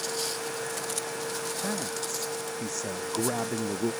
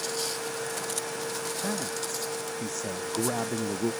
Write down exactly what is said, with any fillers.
Thanks, he said, grabbing the rope